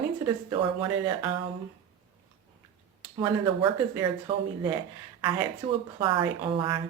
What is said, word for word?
Into the store, one of the um one of the workers there told me that I had to apply online